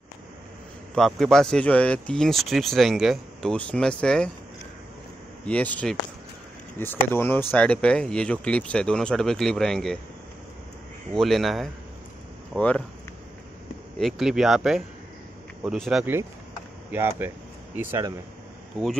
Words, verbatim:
तो आपके पास ये जो है तीन स्ट्रिप्स रहेंगे, तो उसमें से ये स्ट्रिप जिसके दोनों साइड पे ये जो क्लिप्स है, दोनों साइड पे क्लिप रहेंगे, वो लेना है। और एक क्लिप यहाँ पे और दूसरा क्लिप यहाँ पे इस साइड में। तो वो जो